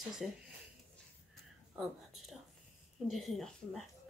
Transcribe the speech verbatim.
This is all that stuff. This is not from Africa.